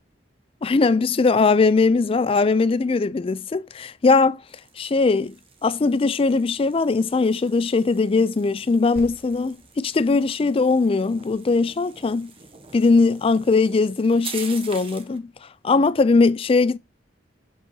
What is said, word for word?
Aynen, bir sürü A V M'miz var. A V M'leri görebilirsin. Ya şey, aslında bir de şöyle bir şey var ya, insan yaşadığı şehre de gezmiyor. Şimdi ben mesela hiç de böyle şey de olmuyor. Burada yaşarken birini Ankara'yı gezdirme şeyimiz de olmadı. Ama tabii me- şeye git